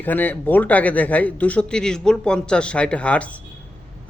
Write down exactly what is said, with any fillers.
এখানে ভোল্ট আগে দেখাই, দুশো তিরিশ ভোল্ট পঞ্চাশ ষাট হার্টস